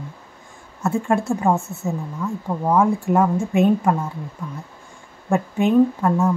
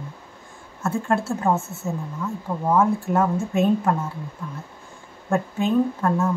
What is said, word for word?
அதுக்கு அடுத்த ப்ராசஸ் என்னென்னா, இப்போ வாலுக்கெல்லாம் வந்து பெயிண்ட் பண்ண ஆரம்பிப்பாங்க. பட் பெயிண்ட் பண்ணாமல்